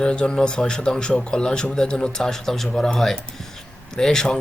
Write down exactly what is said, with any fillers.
জন্য ছয় শতাংশ, কল্যাণ সুবিধার জন্য চার শতাংশ করা হয়। এই